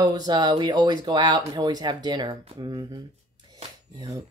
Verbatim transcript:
Uh, we'd always go out and always have dinner. Mm-hmm. Yep.